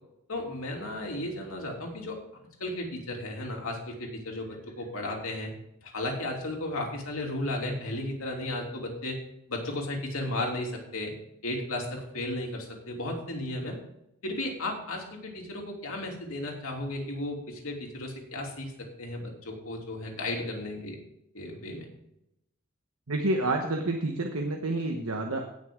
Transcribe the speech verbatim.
तो मैं ना ये जानना चाहता हूँ कि जो आजकल के टीचर हैं, है ना? आजकल के टीचर जो बच्चों को पढ़ाते हैं, हालाँकि आजकल तो काफ़ी सारे रूल आ गए, पहले की तरह नहीं आज तो बच्चे बच्चों को शायद टीचर मार नहीं सकते, आठवीं क्लास तक फेल नहीं कर सकते, बहुत से नियम हैं। फिर भी आप आजकल के टीचरों को क्या मैसेज देना चाहोगे कि वो पिछले टीचरों से क्या सीख सकते हैं बच्चों को जो है गाइड करने के के वे में? देखिए, आजकल के टीचर कहीं न कहीं ज़्यादा